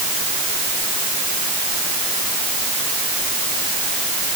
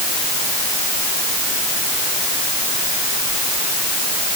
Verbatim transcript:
(no speech)